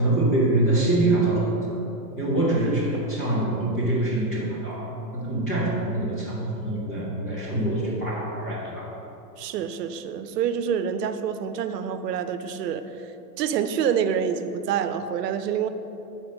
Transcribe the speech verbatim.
会被人的心理上造成影响。因为我只是指像我被这个事情惩罚到，那他们战术上的那个残酷狠意又在又在生动的去发发展，对吧？是是是，所以就是人家说从战场上回来的，就是之前去的那个人已经不在了，回来的是另外